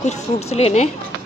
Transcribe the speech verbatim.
कुछ फ्रूट्स लेने।